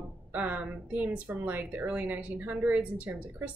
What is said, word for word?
um, themes from like the early nineteen hundreds in terms of Christmas